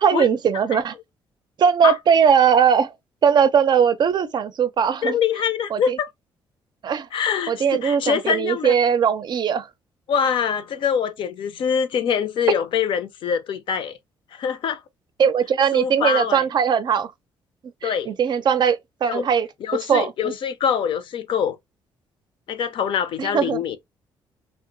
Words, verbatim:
太明显了是吧？真的对了，真的真的，我就是想书包，很厉害的。我今我今天就是想给你一些容易啊。哇，这个我简直是今天是有被仁慈的对待诶。诶，我觉得你今天的状态很好。对，你今天状态状态不错，有睡有睡够，有睡够，那个头脑比较灵敏。